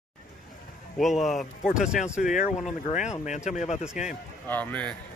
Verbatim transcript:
Well, uh, four touchdowns through the air, one on the ground, man. Tell me about this game. Oh, man.